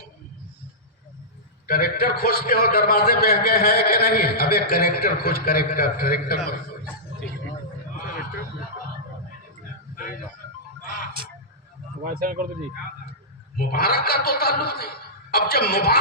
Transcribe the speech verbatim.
Character खोजते हो, दरवाजे पे गए हैं कि नहीं? अबे करेक्टर खोज, करेक्टर करेक्टर खोज। मुबारक का तो ताल्लुक नहीं। अब जब मुबारक